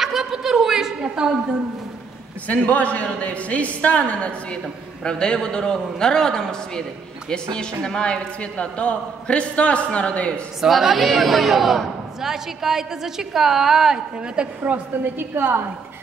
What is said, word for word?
Аква поторгуєш? Я так дарую. Син Божий родився і стане над світом. Правдиву дорогу народам освітить. Ясніше немає від світла того. Христос народився. Славімо Його! Зачекайте, зачекайте, ви так просто не тікайте.